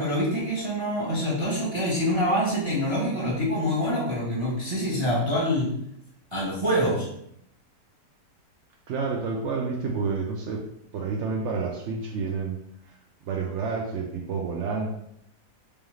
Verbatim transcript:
Pero viste que eso no, o sea, todo eso quiero decir un avance tecnológico, los tipos muy buenos, pero que no sé si se adaptó al, a los juegos. Claro, tal cual, viste, porque no sé, por ahí también para la Switch vienen varios gadgets, tipo volante.